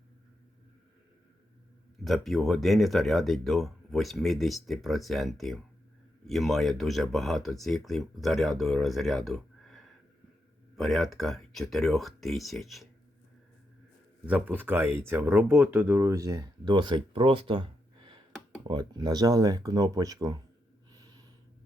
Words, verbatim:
За півгодини то рядить до вісімдесят відсотків і має дуже багато циклів заряду і розряду, порядка чотирьох тисяч. Запускається в роботу, друзі, досить просто. От, нажали кнопочку.